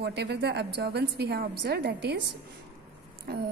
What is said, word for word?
Whatever the absorbance we have observed, that is uh,